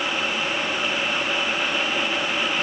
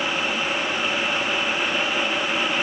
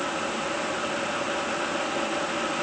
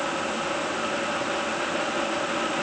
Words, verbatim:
(no speech)